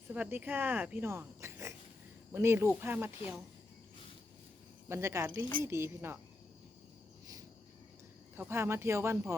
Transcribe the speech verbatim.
สวัสดีค่ะพี่น้องวันนี้ลูกพามาเที่ยวบรรยากาศดีดีพี่น้องเขาพามาเที่ยววันพอ